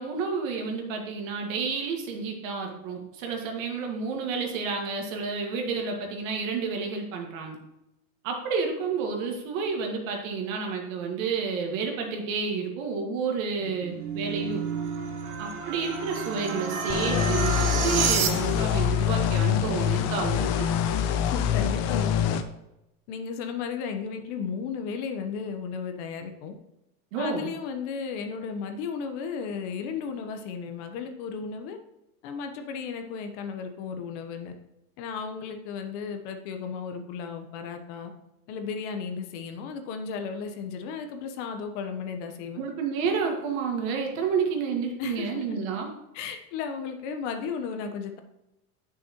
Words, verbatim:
உணவு வந்து பார்த்தீங்கன்னா, டெய்லி செஞ்சுட்டு தான் இருக்கிறோம். சில சமயங்கள்ல மூணு வேளை செய்றாங்க. சில வீடுகள்ல பார்த்தீங்கன்னா, இரண்டு வேளைகள் பண்றாங்க. அப்படி இருக்கும்போது, சுவை வந்து பார்த்தீங்கன்னா, நமக்கு வந்து வேறுபட்டுக்கிட்டே இருக்கும். ஒவ்வொரு வேளையும். அப்படி இருக்கிற சுவைகள சேர்த்து அப்படியே உணவை உருவாக்கிய அனுபவம் இருக்கா உங்களுக்கு? கண்டிப்பாங்க. நீங்க சொன்ன மாரி தான் எங்க வீட்லயும் மூணு வேளை வந்து உணவு தயாரிப்போம். ஓ! அதுலயும் வந்து என்னோட மதிய உணவு இரண்டு உணவா செய்யணும். என் மகளுக்கு ஒரு உணவு, அ மற்றபடி எனக்கும் என் கணவருக்கும் ஒரு உணவுன்னு. ஏன்னா, அவங்களுக்கு வந்து பிரத்யேகமா ஒரு புலாவ், பராத்தா, இல்ல பிரியாணின்னு செய்யணும். அது கொஞ்சம் அளவுல செஞ்சுருவேன். அதுக்கப்புறம் சாதம், குழம்புன்னு ஏதாவது செய்வேன். உங்களுக்கு நேரம் இருக்குமாங்க? எத்தன மணிக்குங்க எந்திரிப்பீங்க நீங்கலாம்? இல்ல அவங்களுக்கு மதிய உணவு நான் கொஞ்சம்